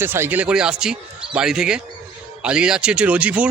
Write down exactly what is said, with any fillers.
সাইকেলে করে আসছি বাড়ি থেকে। আজকে যাচ্ছি হচ্ছে রোজিপুর।